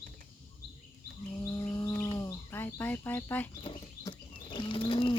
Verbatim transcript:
โอ้ไปไปไปไปอืม